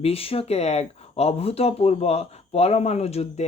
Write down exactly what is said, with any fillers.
বিশ্বকে এক অভূতপূর্ব পরমাণু যুদ্ধে